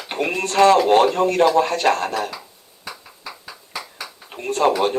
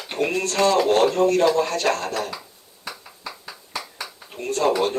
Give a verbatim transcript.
동사 원형이라고 하지 않아요. 동사 원형